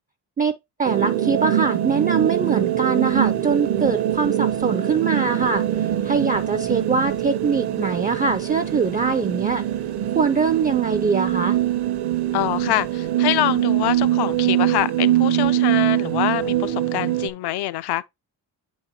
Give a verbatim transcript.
ในแต่ละคลิปอะค่ะแนะนำไม่เหมือนกันนะคะจนเกิดความสับสนขึ้นมาค่ะถ้าอยากจะเช็คว่าเทคนิคไหนอะค่ะเชื่อถือได้อย่างเงี้ยควรเริ่มยังไงดีอะคะอ๋อค่ะให้ลองดูว่าเจ้าของคลิปอะค่ะเป็นผู้เชี่ยวชาญหรือว่ามีประสบการณ์จริงไหมอะนะคะ